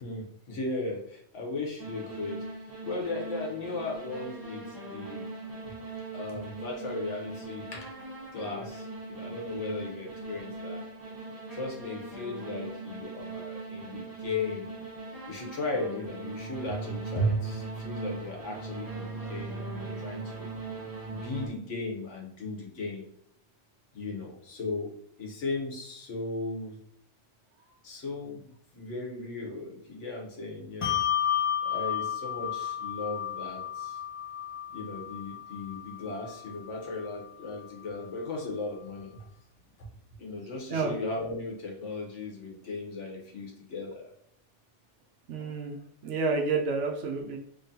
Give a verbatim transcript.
Hmm. Yeah, I wish they could. Well, there, there are newer ones with the um, virtual reality glass. You know, I don't know whether you've experienced that. Trust me, it feels like you are in the game. You should try it. You know, you should actually try it. It feels like you're actually in the game and you're trying to be the game and do the game. You know, so it seems so so very real. You get what I'm saying? Yeah. I so much love that, you know, the the, the glass, you know, battery light reality glass, but it costs a lot of money. You know, just to show you how new technologies with games are infused together. Mm, yeah, I get that absolutely.